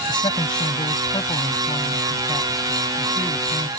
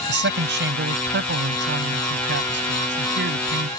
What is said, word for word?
The second chamber is purple inside with some tapestry. You hear the paint